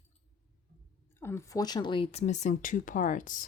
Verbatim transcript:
Unfortunately, it's missing two parts.